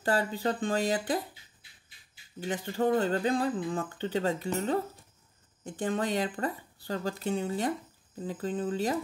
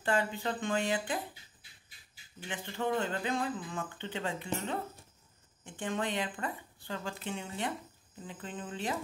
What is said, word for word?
तार पिছত মই ইয়াতে গ্লাসটো থৰ হৈ বাবে মই মগটোতে বাকি ললো এতিয়া মই ইয়াৰ পৰা শৰবতখিনি উলিয়াম এনেকৈ উলিয়াম